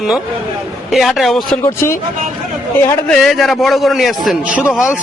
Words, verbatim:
এই হাটে অবস্থান করছি। এই হাটেতে যারা বড় গরু নিয়ে আসছেন শুধু হল